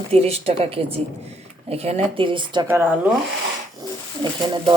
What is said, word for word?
তিরিশ টাকা কেজি। এখানে তিরিশ টাকার আলু, এখানে